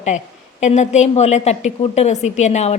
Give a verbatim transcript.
എന്നത്തെയും പോലെ തട്ടിക്കൂട്ട് റെസിപ്പി തന്നെ ആവട്ടെ.